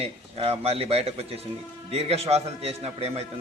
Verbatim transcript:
మళ్ళీ బయటకు వచ్చేసింది. దీర్ఘ శ్వాసలు చేసినప్పుడు ఏమవుతుంది?